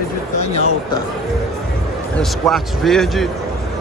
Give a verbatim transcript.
Em alta. Esse quartzo verde